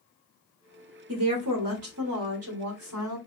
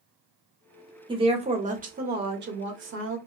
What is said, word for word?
He therefore left the lodge and walked silently